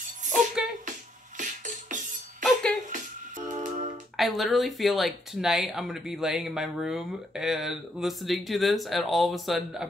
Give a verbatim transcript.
Okay. Okay. I literally feel like tonight I'm gonna be laying in my room and listening to this, and all of a sudden I'm